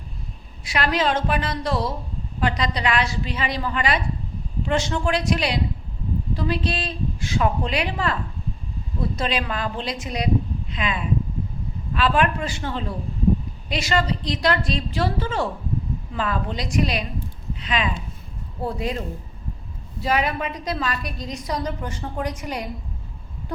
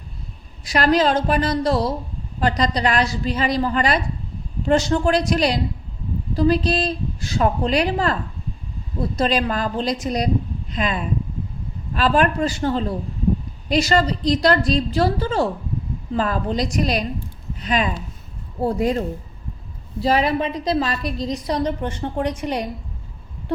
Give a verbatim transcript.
স্বামী অরূপানন্দ অর্থাৎ রাসবিহারী মহারাজ প্রশ্ন করেছিলেন, তুমি কি সকলের মা? উত্তরে মা বলেছিলেন, হ্যাঁ। আবার প্রশ্ন হলো, এসব ইতর জীবজন্তুরও? মা বলেছিলেন, হ্যাঁ, ওদেরও। জয়রামবাটিতে মাকে গিরিশচন্দ্র প্রশ্ন করেছিলেন,